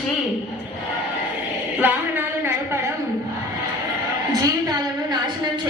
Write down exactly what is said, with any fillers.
వాహనాలు నడపడం జీవితాలను నాశనం